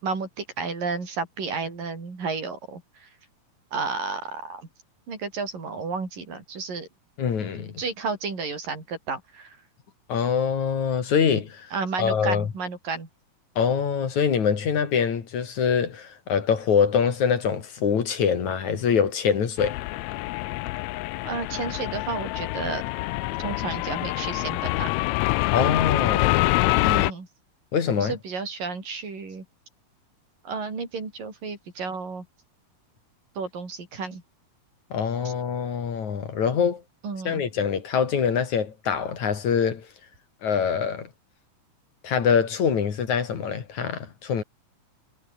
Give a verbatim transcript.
Mamutik Island、Sapi Island，还有啊、那个叫什么我忘记了，就是嗯，最靠近的有三个岛哦，所以啊呃，，Manukan，Manukan。哦，所以你们去那边就是呃的活动是那种浮潜吗？还是有潜水？呃，潜水的话，我觉得通常人家会去仙本那，哦，嗯，我是为什么诶？比较喜欢去，呃，那边就会比较多东西看，哦，然后像嗯，你讲，你靠近的那些岛，它是呃，它的出名是在什么嘞？它出名